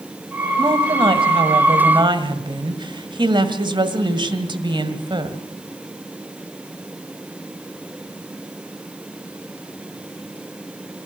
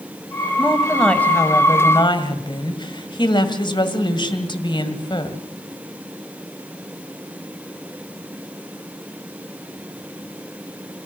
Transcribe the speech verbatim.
More polite, however, than I had been, he left his resolution to be inferred.